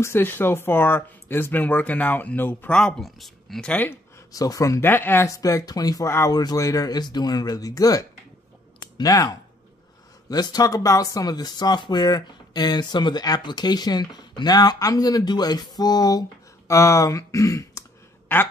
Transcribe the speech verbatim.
usage so far, it's been working out no problems. Okay, so from that aspect, twenty-four hours later, it's doing really good. Now, let's talk about some of the software and some of the application. Now, I'm going to do a full um, app